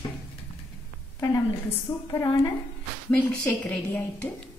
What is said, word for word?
இப்போ நம்மளுக்கு சூப்பரான மில்க் ஷேக் ரெடி ஆயிட்டு